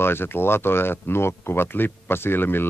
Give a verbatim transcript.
Latoajat nuokkuvat lippasilmillä.